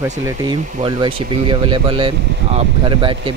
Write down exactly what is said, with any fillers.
Facility world wide shipping भी available है। आप घर बैठ के